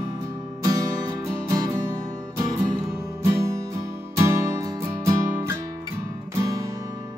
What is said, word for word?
(no speech)